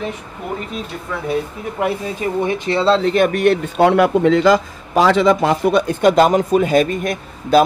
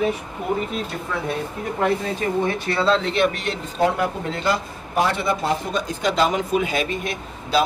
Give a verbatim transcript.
थोड़ी सी डिफरेंट है। इसकी जो प्राइस रेंज है वो है छः हज़ार, लेकिन अभी ये डिस्काउंट में आपको मिलेगा पाँच हज़ार पाँच सौ का। इसका दामन फुल हैवी है, दामन